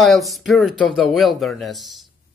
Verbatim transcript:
Wild spirit of the wilderness.